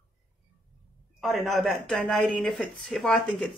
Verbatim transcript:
I don't know about donating. If it's, if I think it's